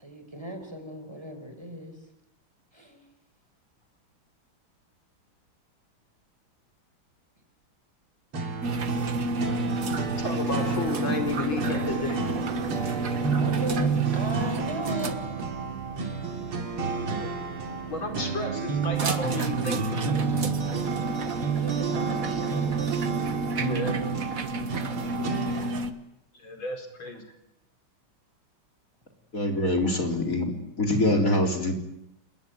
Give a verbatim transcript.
So you can have some of whatever it is. Talk about food, I ain't even eat that today. When I'm stressed, it's like I don't even think about it. Yeah. Yeah, that's crazy. Hey, Brad, what's something to eat? What you got in the house? What you